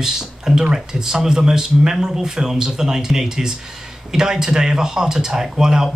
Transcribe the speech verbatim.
and directed some of the most memorable films of the nineteen eighties. He died today of a heart attack while out